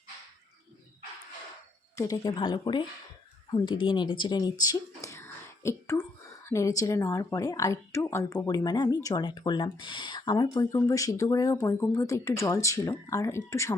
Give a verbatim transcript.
তো এটাকে ভালো করে খুন্তি দিয়ে নেড়ে চেড়ে নিচ্ছি। একটু নেড়ে চেড়ে নেওয়ার পরে আরেকটু অল্প পরিমাণে আমি জল অ্যাড করলাম। আমার পুঁই কুমড়ো সিদ্ধ করে রাখা পুঁই কুমড়োতে একটু জল ছিল, আর একটু